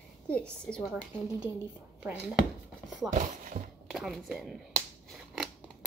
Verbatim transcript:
This is where our handy dandy friend Fluff comes in.